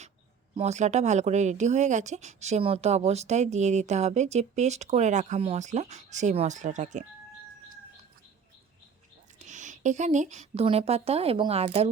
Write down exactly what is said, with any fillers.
মশলাটা ভালো করে রেডি হয়ে গেছে, সেই মতো অবস্থায় দিয়ে দিতে হবে যে পেস্ট করে রাখা মশলা, সেই মশলাটাকে। এখানে ধনেপাতা এবং আদা